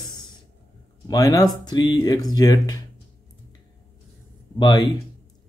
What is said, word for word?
minus three x z by